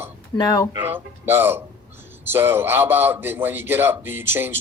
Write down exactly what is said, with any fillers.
No. No. No. So how about when you get up, do you change